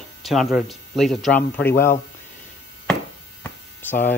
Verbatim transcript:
two hundred litre drum pretty well. So